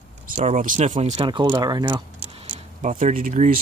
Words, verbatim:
Sorry about the sniffling, it's kind of cold out right now. About thirty degrees.